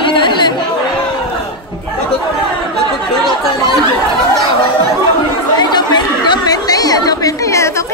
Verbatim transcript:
cho bên tí à, cho bên tí à,